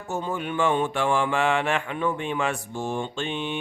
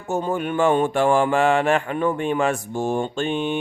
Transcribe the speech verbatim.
الموت وما نحن بمسبوقين